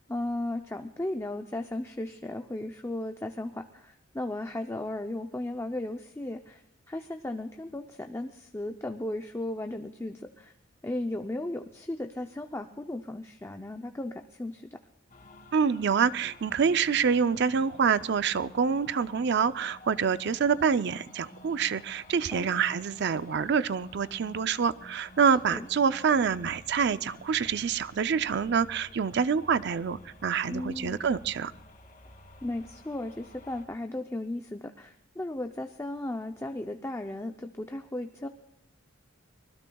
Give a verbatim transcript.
嗯，长辈聊家乡事时会说家乡话，那我孩子偶尔用方言玩个游戏，他现在能听懂简单词，但不会说完整的句子。哎，有没有有趣的家乡话互动方式啊，能让他更感兴趣的？嗯，有啊，你可以试试用家乡话做手工、唱童谣，或者角色的扮演、讲故事，这些让孩子在玩乐中多听多说。那把是，做饭啊、买菜、讲故事这些小的日常呢，用家乡话带入，那孩子会觉得嗯，更有趣了。没错，这些办法还都挺有意思的。那如果家乡啊，家里的大人都不太会教。